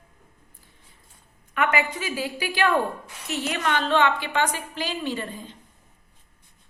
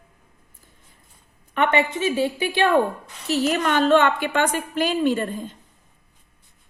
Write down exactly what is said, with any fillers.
आप एक्चुअली देखते क्या हो कि ये मान लो आपके पास एक प्लेन मिरर है,